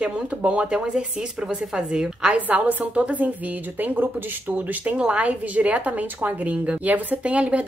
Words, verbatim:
que é muito bom, até um exercício para você fazer. As aulas são todas em vídeo, tem grupo de estudos, tem lives diretamente com a gringa. E aí você tem a liberdade